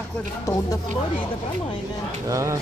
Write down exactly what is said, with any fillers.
Coisa toda florida pra mãe, né? Ah.